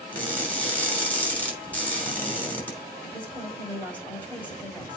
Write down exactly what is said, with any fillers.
Disconnect from the last. I'll try the second one.